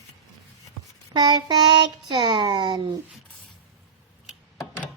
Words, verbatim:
perfection.